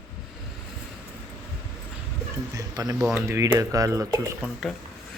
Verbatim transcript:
పని బాగుంది వీడియో కాల్లో చూసుకుంటే.